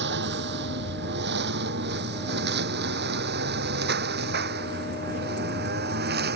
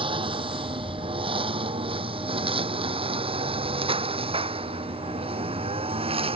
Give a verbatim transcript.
(no speech)